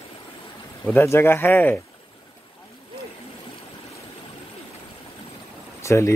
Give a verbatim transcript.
उधर जगह है, चलिए।